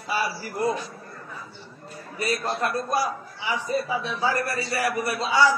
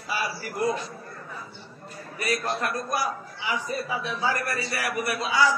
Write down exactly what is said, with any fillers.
সার দিব যে কথাটুকু আছে তাদের বাড়ি বাড়ি যায় বুঝাইবো। আর